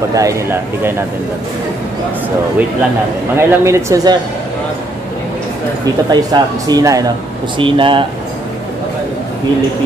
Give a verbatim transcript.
Pagkain nila, bigay natin doon. So, wait lang natin. Mga ilang minutes yun, sir? Dito tayo sa kusina, eh, no? Kusina, Philippines.